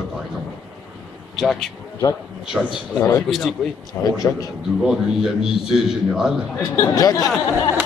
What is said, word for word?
Jack. Jack. Jack. L'acoustique, oui. Jack. Devant de l'unanimité générale. Jack.